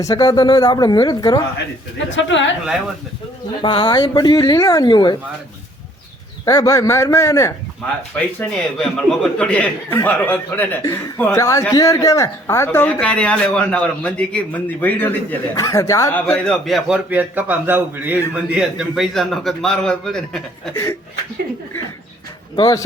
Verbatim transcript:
સકાતા ન હોય તો આપણે મહેનત કરો. અહીં પડ્યું લઈ લેવાનું હોય. એ ભાઈ માર માં એને પૈસા નહીં મગજ તોડી મારવા થોડે ને ચાલ ક્લિયર કેવાય. આ તો કાર્ય હાલે વરના મંદી કે મંદી ભઈડો લઈ જાય. આ ભાઈ તો બે ફોર પી કપામ જાવું પડે એ મંદી તમે પૈસા નોકત મારવા પડે ને તો